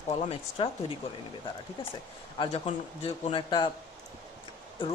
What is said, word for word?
Column extra তৈরি করে নেবে তারা, ঠিক আছে। আর যখন যে কোনো একটা